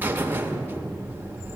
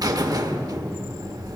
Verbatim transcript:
(no speech)